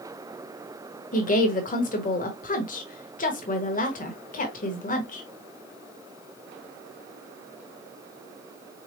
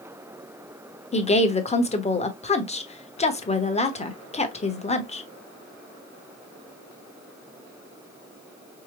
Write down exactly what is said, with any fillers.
He gave the constable a punch, just where the latter kept his lunch.